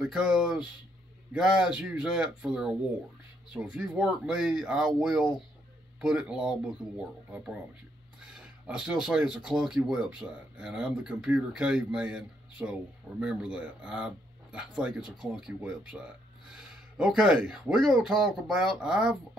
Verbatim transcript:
because guys use that for their awards. So if you've worked me, I will put it in the logbook of the world, I promise you. I still say it's a clunky website, and I'm the computer caveman, so remember that. I, I think it's a clunky website. Okay, we're going to talk about, I've